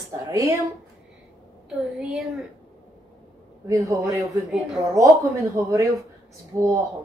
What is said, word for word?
старим, то він, він говорив, він був пророком, він говорив з Богом.